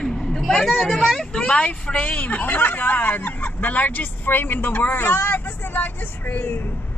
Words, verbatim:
Dubai, Dubai frame. Dubai frame. Oh my God. The largest frame in the world. Yeah, that's the largest frame.